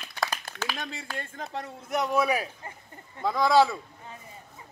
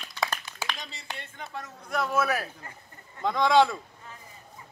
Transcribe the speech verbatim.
నిన్న మీరు చేసిన పని వృధా పోలే మనవరాలు